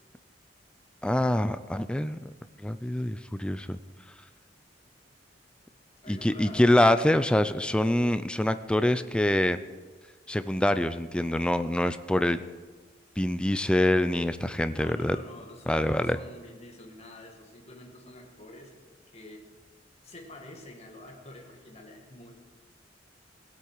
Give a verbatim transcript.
Ah, Ale, Rápido y Furioso. ¿Y, qui- y quién la hace? O sea, son, son actores que secundarios, entiendo. No, no es por el Vin Diesel ni esta gente, ¿verdad? No, no, no Vale, son, no vale. son Vin Diesel ni nada de eso, simplemente son actores que se parecen a los actores originales. Es muy,